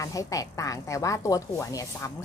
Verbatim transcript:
ให้แตกต่างแต่ว่าตัวถั่วเนี่ยซ้ำ